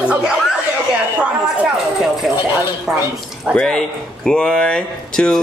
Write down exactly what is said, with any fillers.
Okay, okay, okay, okay, I promise. Okay, okay, okay, okay, I promise. Ready? One, two.